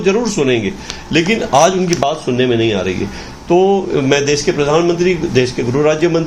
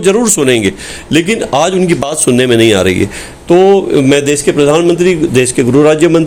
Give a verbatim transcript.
जरूर सुनेंगे, लेकिन आज उनकी बात सुनने में नहीं आ रही है। तो मैं देश के प्रधानमंत्री, देश के गृह राज्य मंत्री